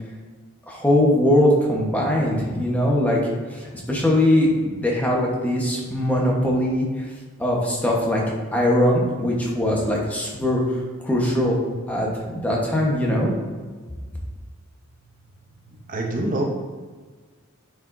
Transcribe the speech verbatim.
whole world combined, you know, like especially they have like this monopoly of stuff like iron, which was like super crucial at that time, you know. I do know.